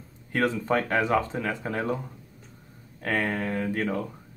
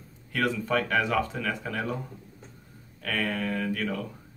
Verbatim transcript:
he doesn't fight as often as Canelo, and you know